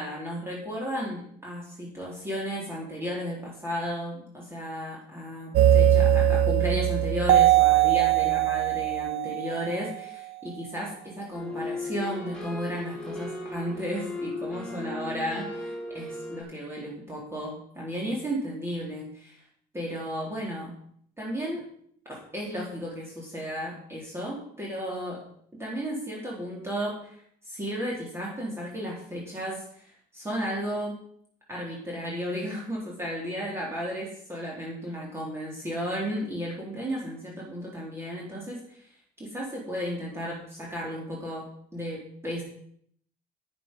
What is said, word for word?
¿Nos recuerdan a situaciones anteriores del pasado? O sea, a, fecha, a, a cumpleaños anteriores o a días de la madre anteriores. Y quizás esa comparación de cómo eran las cosas antes y cómo son ahora es lo que duele un poco también. Y es entendible. Pero bueno, también es lógico que suceda eso, pero también en cierto punto sirve quizás pensar que las fechas son algo arbitrario, digamos. O sea, el Día de la Madre es solamente una convención y el cumpleaños en cierto punto también. Entonces, quizás se puede intentar sacarle un poco de peso